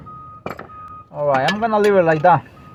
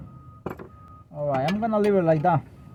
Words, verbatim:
Alright, I'm gonna leave it like that.